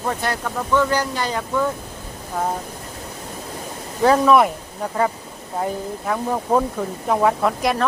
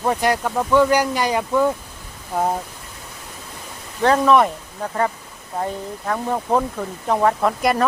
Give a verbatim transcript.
พอแชร์กับอำเภอเวียงใหญ่อำเภอเวียงน้อยนะครับไปทางเมืองพ้นขึ้นจังหวัดขอนแก่น